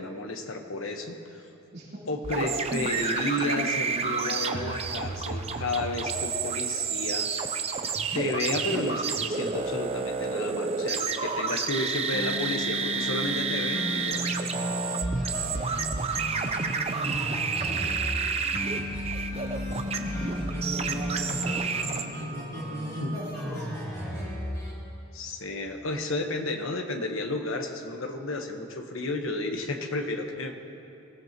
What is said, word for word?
no molestar por eso? ¿O preferirías empezar a la cárcel cada vez que un policía te vea pero no estés haciendo absolutamente nada malo? O sea, que tengas que huir siempre de la policía porque solamente te ve. Sí, eso depende, ¿no? Dependería del lugar. Si es un lugar donde hace mucho frío, yo diría que prefiero que